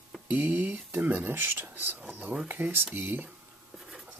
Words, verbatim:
e diminished, so lowercase e,